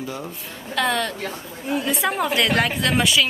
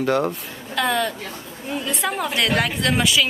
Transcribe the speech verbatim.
Of? Uh, some of it, like the machine